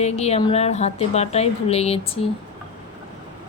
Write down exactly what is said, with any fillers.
গিয়ে আমরা আর হাতে বাটাই ভুলে গেছি।